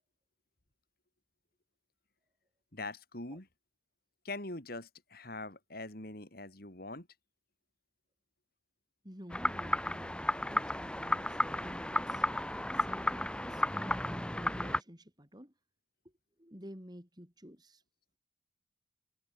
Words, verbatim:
That's cool. Can you just have as many as you want? No, it requires limits. Some countries don't encourage relationship at all. They make you choose.